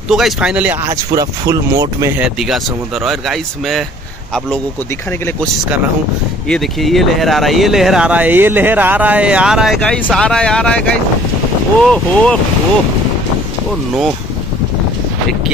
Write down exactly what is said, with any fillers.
तो guys finally आज पूरा फुल मोड में है दीघा समुद्र। और गाइस मैं आप लोगों को दिखाने के लिए कोशिश कर रहा हूँ। ये देखिए, ये लहर आ रहा है, ये लहर आ रहा है, ये लहर आ रहा है, आ रहा है गाइस, आ रहा है, आ रहा है गाइस। ओ हो हो ओ नो,